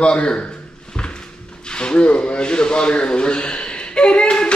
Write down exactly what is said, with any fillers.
Out of here. For real, man. Get up out of here, Marissa. It is.